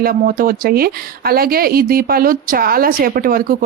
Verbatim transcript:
ఇలా మూత వచ్చాయి. అలాగే ఈ దీపాలు చాలా సేపటి వరకు